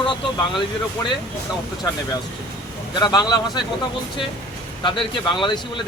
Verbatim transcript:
বাঙালিদের ওপরে একটা অত্যাচার নেমে আসছে। যারা বাংলা ভাষায় কথা বলছে তাদেরকে বাংলাদেশি বলে